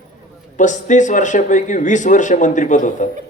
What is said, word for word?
पस्तीस वर्षापैकी वीस वर्ष मंत्रिपद होतं.